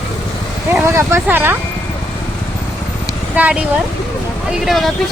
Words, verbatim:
हे बघा पसारा गाडीवर, इकडे बघा